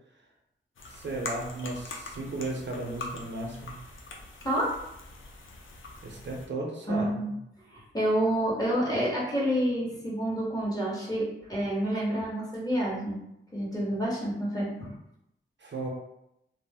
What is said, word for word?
Sei lá, umas cinco vezes cada música no máximo. Só? Esse tempo todo só. Eu, eu, é, aquele segundo com o Josh é, me lembra a nossa viagem, que a gente ouviu bastante, não foi? Foi.